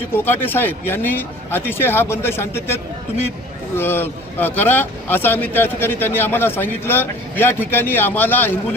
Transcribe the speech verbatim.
कोकाटे साहेब यांनी अतिशय हा बंद शांततेत तुम्ही करा असं आम्ही त्या ठिकाणी त्यांनी आम्हाला सांगितलं। या ठिकाणी आम्हाला हिंगोली